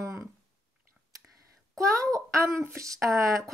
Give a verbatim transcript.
qual, um, uh,